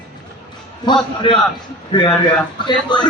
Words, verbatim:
โทษเรือเรือเรือโอเคตัว